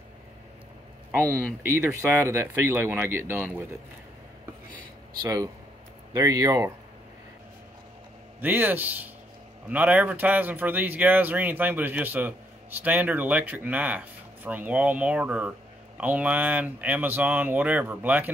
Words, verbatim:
on either side of that fillet when I get done with it. So there you are. This, I'm not advertising for these guys or anything, but it's just a standard electric knife from Walmart or online, Amazon, whatever. Black and